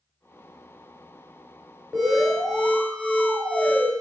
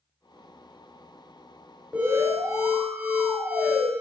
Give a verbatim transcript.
(no speech)